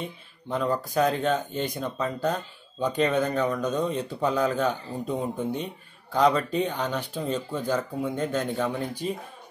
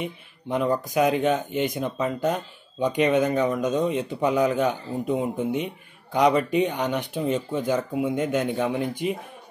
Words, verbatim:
మనం ఒక్కసారిగా వేసిన పంట ఒకే విధంగా ఉండదు, ఎత్తుపల్లాలుగా ఉంటూ ఉంటుంది. కాబట్టి ఆ నష్టం ఎక్కువ జరగకముందే దాన్ని గమనించి